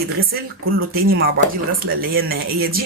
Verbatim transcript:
يتغسل كله تاني مع بعضيه الغسله اللي هي النهائيه دي.